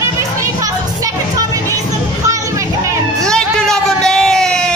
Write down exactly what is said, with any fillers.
Newcastle, second time in years, highly recommend.